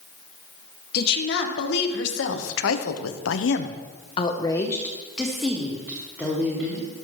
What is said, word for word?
Did she not believe herself trifled with by him? Outraged, deceived, deluded,